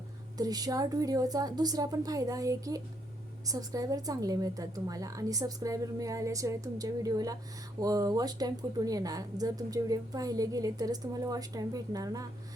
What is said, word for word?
तर शॉर्ट व्हिडिओचा दुसरा पण फायदा आहे की सबस्क्रायबर चांगले मिळतात तुम्हाला, आणि सबस्क्रायबर मिळाल्याशिवाय तुमच्या व्हिडिओला वॉच टाईम कुठून येणार? जर तुमचे व्हिडिओ पाहिले गेले तरच तुम्हाला वॉच टाईम भेटणार ना.